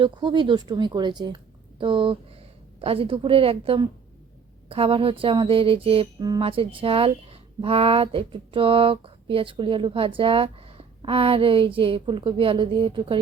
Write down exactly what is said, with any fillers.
খুবই দুষ্টুমি করেছে। তো আজ দুপুরের একদম খাবার হচ্ছে আমাদের এই যে মাছের ঝাল, ভাত, একটু টক, পেঁয়াজ কলি আলু ভাজা, আর এই যে ফুলকপি আলু দিয়ে একটু